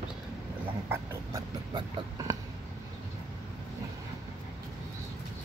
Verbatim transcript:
Lang pat, pat, pat, pat, pat.